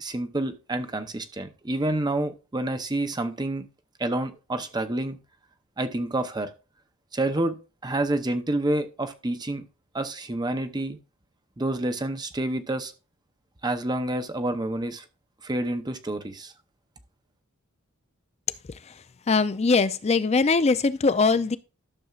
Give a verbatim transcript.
simple and consistent. Even now, when I see something alone or struggling, I think of her. Childhood has a gentle way of teaching us humanity. Those lessons stay with us as long as our memories fade into stories. Um, yes, like when I listen to all the